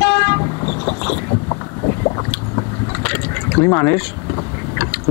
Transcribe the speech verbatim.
Liman is.